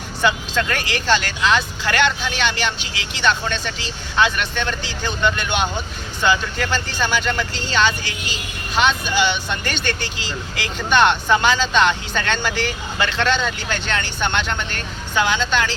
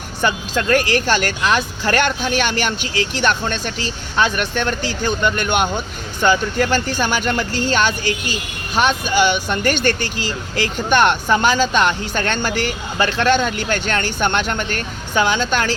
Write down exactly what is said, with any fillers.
सग सगळे एक आलेत. आज खऱ्या अर्थाने आम्ही आमची एकी दाखवण्यासाठी आज रस्त्यावरती इथे उतरलेलो आहोत. स तृतीयपंथी समाजामधली ही आज एकी हा संदेश देते की एकता समानता ही सगळ्यांमध्ये बरकरार राहिली पाहिजे आणि समाजामध्ये समानता आणि